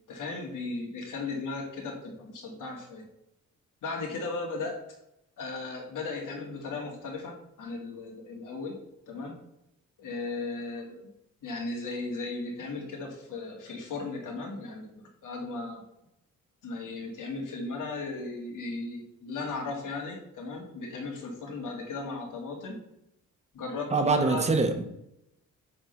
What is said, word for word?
انت فاهم، بي- بيخلي دماغك كده بتبقى مصدعه شويه. بعد كده بقى بدات آه بدا يتعمل بطريقه مختلفه عن ال- الاول، تمام. آه يعني زي زي بيتعمل كده في في الفرن، تمام. يعني بعد ما ما يتعمل في المرقة، ي- ي- اللي أنا أعرفه يعني، تمام، بيتعمل في الفرن بعد كده مع طماطم. جربت اه، بعد ما مرة. يتسلق.